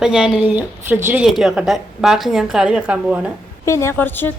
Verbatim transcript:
അപ്പം ഞാനിനി ഫ്രിഡ്ജിൽ കയറ്റി വെക്കട്ടെ. ബാക്കി ഞാൻ കറി വെക്കാൻ പോവാണ്. പിന്നെ കുറച്ച്